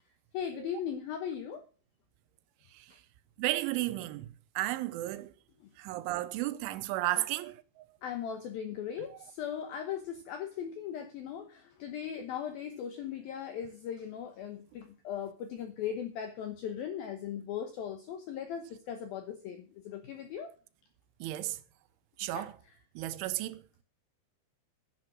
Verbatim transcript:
Hey, good evening. How are you? Very good evening. I'm good. How about you? Thanks for I- asking. I'm also doing great. So I was just I was thinking that you know today nowadays social media is uh, you know uh, big, uh, putting a great impact on children as in worst also. So let us discuss about the same. Is it okay with you? Yes, Yeah. sure. Let's proceed.